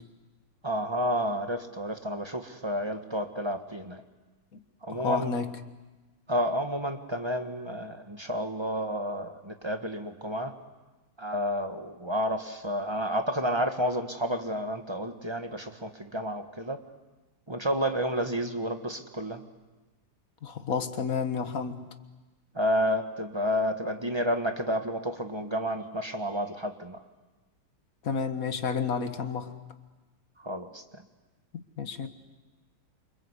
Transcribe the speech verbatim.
اها، عرفته عرفت، انا بشوف عيال بتقعد تلعب فيه هناك. اه عموما، هناك. اه عموما تمام، آه، ان شاء الله نتقابل يوم الجمعة. آه واعرف، آه، انا اعتقد انا عارف معظم صحابك زي ما انت قلت، يعني بشوفهم في الجامعة وكده. وان شاء الله يبقى يوم لذيذ ونتبسط كلنا. خلاص تمام يا محمد. آه تبقى تبقى اديني رنة كده قبل ما تخرج من الجامعة، نتمشى مع بعض لحد ما. تمام ماشي، هرن عليك لما اخرج. خلاص تمام. ماشي.